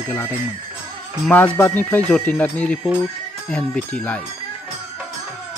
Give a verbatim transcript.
लादोंमोन। माजबाटनिफ्राय जतिनाथनि report, N B टि live.